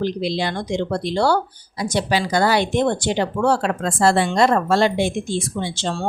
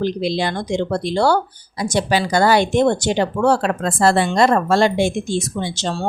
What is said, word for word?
టెంపుల్కి వెళ్ళాను తిరుపతిలో అని చెప్పాను కదా. అయితే వచ్చేటప్పుడు అక్కడ ప్రసాదంగా రవ్వ లడ్డు అయితే తీసుకుని వచ్చాము.